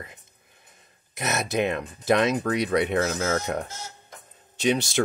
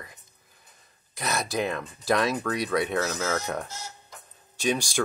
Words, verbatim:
God damn, dying breed right here in America. Jim Ster